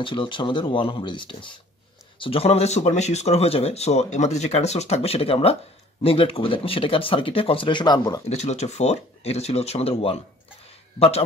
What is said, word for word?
ছিল হচ্ছে আমাদের ওয়ান ওহম রেজিস্ট্যান্স। সো যখন আমাদের সুপার মেশ ইউজ করা হয়ে যাবে, সো আমাদের যে কারেন্ট সোর্স থাকবে সেটাকে আমরা নেগলেক্ট করবো, দেখবেন সেটাকে আর সার্কিটে কনসিডারেশনে আনবো না। এটা ছিল হচ্ছে ফোর, এটা ছিল হচ্ছে আমাদের ওয়ান। বাট